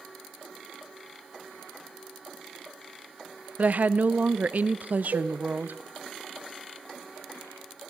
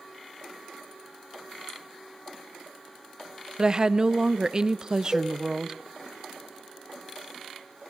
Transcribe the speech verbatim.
that I had no longer any pleasure in the world.